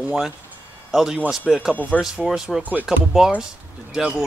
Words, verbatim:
One. Elder, you want to spit a couple verses for us real quick? Couple bars? The devil